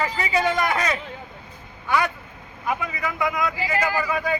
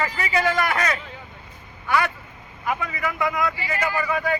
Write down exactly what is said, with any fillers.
यशस्वी केलेला आहे. आज आपण विधान भवनावरती गेटा पडवत आहे.